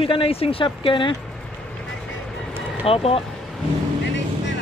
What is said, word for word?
Vulcanizing shop ka na. Opo.